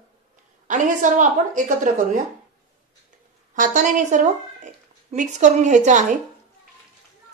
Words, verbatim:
आणि हे सर्व आपण एकत्र करूया। हाताने हे सर्व मिक्स करून घ्यायचं आहे।